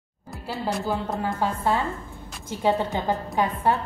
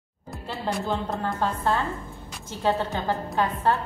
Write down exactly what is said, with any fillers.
Berikan bantuan pernafasan jika terdapat kasak